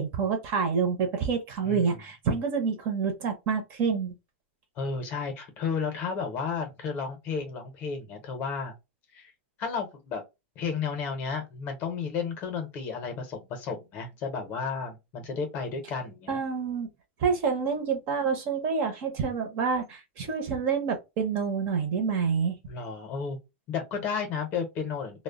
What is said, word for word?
เขาก็ถ่ายลงไปประเทศเขาอือย่างเงี้ยฉันก็ม จะมีคนรู้จักมากขึ้นเออใช่เธอแล้วถ้าแบบว่าเธอร้องเพลงร้องเพลงเนี้ยเธอว่าถ้าเราแบบเพลงแนวแนวเนี้ยมันต้องมีเล่นเครื่องดนตรีอะไรผสมผสมไหมจะแบบว่ามันจะได้ไปด้วยกันอย่างเงี้เอยอถ้าฉันเล่นกีตาร์แล้วฉันก็อยากให้เธอแบบว่าช่วยฉันเล่นแบบเปียโนหน่อยได้ไหม หรอโอ้ดับก็ได้นะเปียโนหรือ